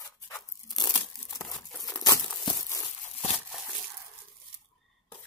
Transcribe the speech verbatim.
(no speech)